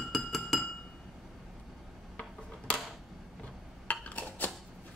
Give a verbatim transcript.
(no speech)